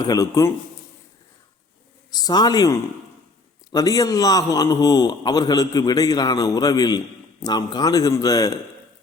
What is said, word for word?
அவர்களுக்கும் சாலிம் ரலியல்லாஹு அன்ஹு அவர்களுக்கும் இடையிலான உறவில் நாம் காணுகின்ற